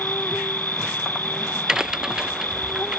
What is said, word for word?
(no speech)